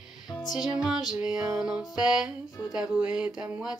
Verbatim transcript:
Si je mange, je vais en enfer, faut avouer ta moitié.